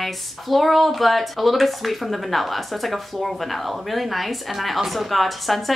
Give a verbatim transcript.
nice floral, but a little bit sweet from the vanilla. So it's like a floral vanilla, really nice. And then I also got Sunset